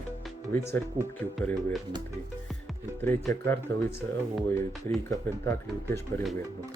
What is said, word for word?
лицар кубків перевернутий. І третя карта, лицар, ой, трійка пентаклів теж перевернута.